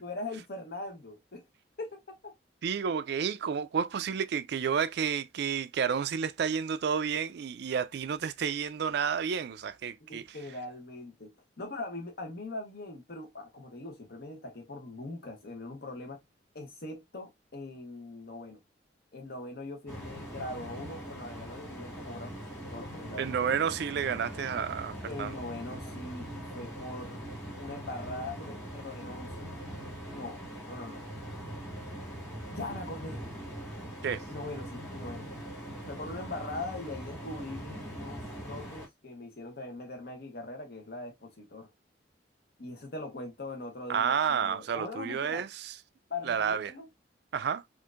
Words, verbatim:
Tú eras el Fernando. Sí, como que, "Ey, ¿cómo, cómo es posible que, que yo vea que, que, que a Aaron sí le está yendo todo bien y, y a ti no te esté yendo nada bien? O sea, que, que Literalmente. No, pero a mí, me- a mí me iba bien, pero ah, como te digo, siempre me destaqué por nunca tener un problema, excepto en noveno. En noveno yo firmé grado uno con la beca de inglés como gran instructor, porque la en verdad noveno sí le ganaste a en Fernando. noveno sí fue por una embarrada, pero, pero en once, no, no, no, no. Ya me acordé. ¿Qué? Noveno, sí, noveno. Fue por una embarrada y ahí descubrí unos locos que me hicieron también meterme aquí carrera, que es la de expositor. Y eso te lo cuento en otro día. Ah, o Pero sea, lo ahora tuyo mismo, es para la labia. resumirlo, Ajá.